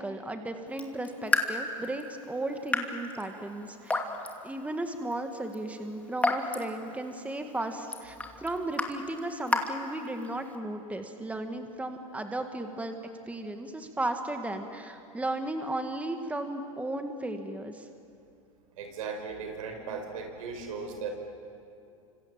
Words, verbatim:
A different perspective breaks old thinking patterns. Even a small suggestion from a friend can save us from repeating a something we did not notice. Learning from other people's experience is faster than learning only from own failures. Exactly, different perspective shows that